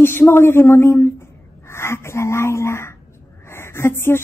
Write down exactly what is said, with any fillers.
לשמור לי רימונים רק ללילה. חצי